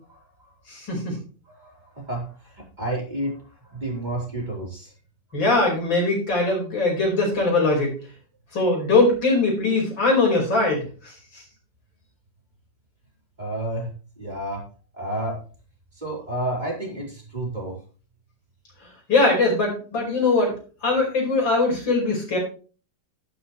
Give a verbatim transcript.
I eat the mosquitoes. Yeah, maybe kind of uh, give this kind of a logic. So don't kill me, please. I'm on your side. Uh, yeah. Uh, so uh, I think it's true though. Yeah, it is. But but you know what? I would it would I would still be skeptical